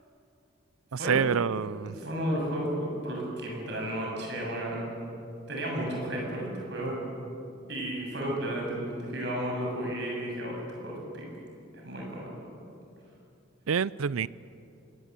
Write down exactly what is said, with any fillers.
No sé, Fue pero fue uno de los juegos co por los que mi trasnoche, weón, tenía mucho hype por este juego y fue completamente injustificado. Lo jugué y dije: "Oh, este juego es pick, es muy bueno". entendí.